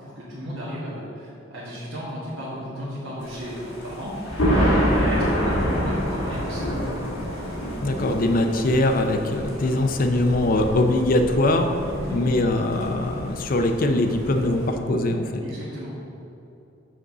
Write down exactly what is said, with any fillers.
pour que tout le monde arrive, heu, à dix-huit ans quand ils partent de quand ils partent de chez leurs parents, à être, heu, bien enseignants. D'accord, des matières avec des enseignements euh, obligatoires, mais euh, sur lesquels les diplômes ne vont pas reposer en fait. Exactement.